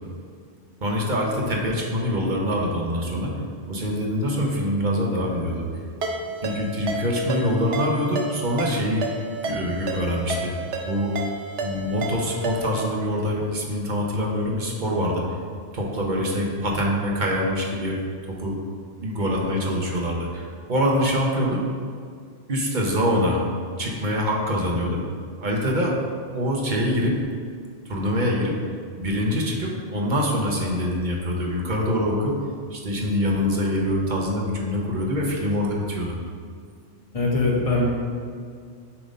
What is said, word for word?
Sonra işte Altta tepeye çıkmanın yollarını aradı ondan sonra. O senin dediğinden sonra film biraz daha devam ediyordu. İlk yukarı çıkmanın yollarını arıyordu. Sonra şeyi öğrenmişti. Bu motospor tarzında bir orada ismini tam hatırlamıyorum bir spor vardı. Topla böyle işte patenle kayarmış gibi topu gol atmaya çalışıyorlardı. Oranın şampiyonu üstte Zaun'a çıkmaya hak kazanıyordu. Alta'da o şeye girip, turnuvaya girip birinci çıkıp ondan sonra senin dediğini yapıyordu. Yukarı doğru okup işte şimdi yanınıza geliyor tarzında bir cümle kuruyordu ve film orada bitiyordu. Evet evet ben